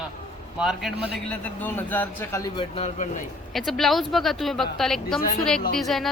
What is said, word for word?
Market मध्ये गेले तर दोन हजारच्या खाली भेटणार पण नाही. याचं ब्लाऊज बघा तुम्ही बघताल एकदम सुरेख डिझायनर